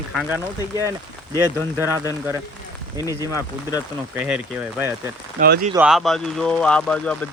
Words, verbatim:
ખાંગા ન થઈ ગયા ને બે ધન ધનાધન કરે એની જેમાં કુદરતનો કહેર કહેવાય ભાઈ અત્યારે. હજી તો આ બાજુ જો આ બાજુ આ